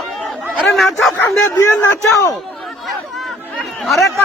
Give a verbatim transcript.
আরে নাচাও, কান্দে দিয়ে নাচাও। আরে